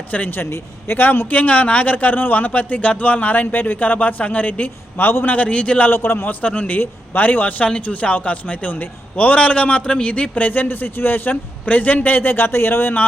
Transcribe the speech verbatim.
హెచ్చరించండి. ఇక ముఖ్యంగా నాగర్ కర్నూలు, వనపర్తి, గద్వాల్, నారాయణపేట, వికారాబాద్, సంగారెడ్డి, మహబూబ్ నగర్ ఈ జిల్లాలో కూడా మోస్తరు నుండి భారీ వర్షాలని చూసే అవకాశం అయితే ఉంది. ఓవరాల్గా మాత్రం ఇది ప్రెజెంట్ సిచ్యువేషన్. ప్రెజెంట్ అయితే గత ఇరవై